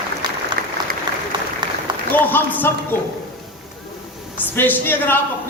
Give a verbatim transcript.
तो हम सबको, स्पेशली अगर आप अपने